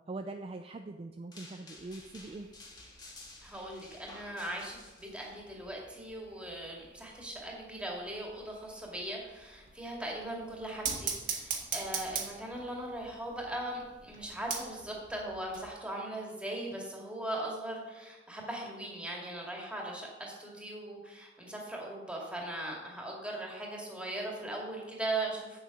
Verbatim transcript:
هو ده اللي هيحدد انت ممكن تاخدي ايه وتسيبي ايه. هاقول لِك أنا عايشة في بيت أهلي دلوقتي، ومساحة الشقة كبيرة وليّا أوضة خاصة بيّا فيها تقريبًا كل حاجتي. آآ المكان اللي أنا رايحاه بقى مش عارفة بالضبط هو مساحته عاملة إزاي، بس هو أصغر بحبة حلوين، يعني أنا رايحة على شقة استوديو مسافرة أوروبا، فأنا هأجر حاجة صغيرة في الأول كده أشوف